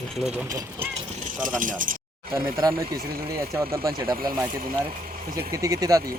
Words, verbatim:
Sir धन्यवाद. तर मित्रांनो तिसरी जोडी याच्याबद्दल पण शेट आपल्याला माहिती देणार आहे. तर शेट किती किती जाती?